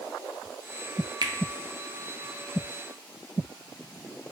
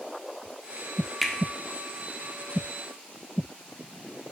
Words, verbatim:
(no speech)